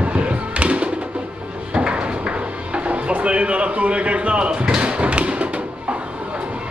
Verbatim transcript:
Was na jedna na turek jak naraz.